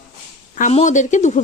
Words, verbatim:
আম্মু ওদেরকে দুপুর